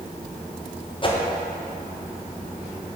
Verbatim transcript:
(no speech)